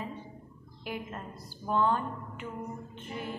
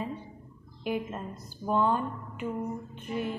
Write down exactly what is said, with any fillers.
eight lines. One, two, three.